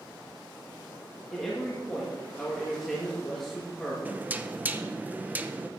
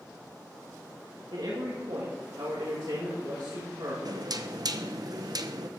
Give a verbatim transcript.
At every point, our entertainment was superb.